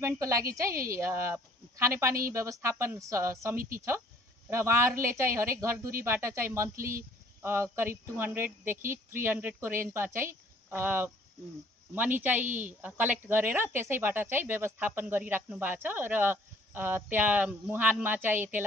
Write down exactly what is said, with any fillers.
को लागि चाहिँ खानेपानी व्यवस्थापन समिति छ र उहाँहरूले चाहिँ हरेक घरधुरीबाट चाहिँ मन्थली करिब टू हन्ड्रेड देखि थ्री हन्ड्रेड को रेन्जमा चाहिँ मनी चाहिँ कलेक्ट गरेर त्यसैबाट चाहिँ व्यवस्थापन गरिराख्नु भएको छ र त्यहाँ मुहानमा चाहिँ